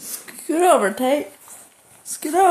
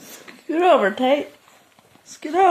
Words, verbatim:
Scoot over, Tate. Scoot over.